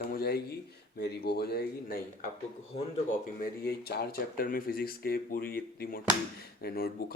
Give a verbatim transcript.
हो जाएगी मेरी वो हो जाएगी। नहीं, आपको ऑन द कॉपी मेरी ये चार चैप्टर में फिजिक्स के पूरी इतनी मोटी नोटबुक